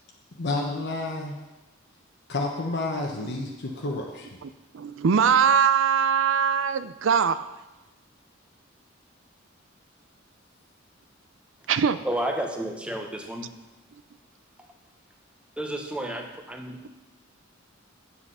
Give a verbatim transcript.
Bottom line, compromise leads to corruption. My God. Oh, I got something to share with this one. There's a story. I, I'm